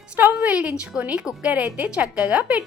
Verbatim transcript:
Stove వెలిగించుకొని cooker అయితే చక్కగా పెట్టుకోవాలి.